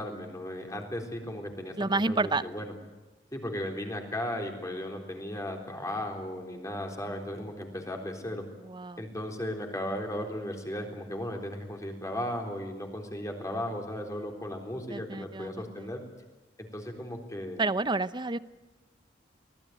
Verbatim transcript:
¿no? Eh, Antes sí como que tenía esa Lo más presión de que, importante. bueno, sí, porque me vine acá y pues yo no tenía trabajo ni nada, ¿sabes? Entonces como que empezar de cero. Wow. Entonces me acababa de graduar de la universidad, es como que, bueno, tienes que conseguir trabajo y no conseguía trabajo, ¿sabes? Solo con la música que me podía Definitivamente. sostener. Entonces como que Pero bueno, gracias a Dios.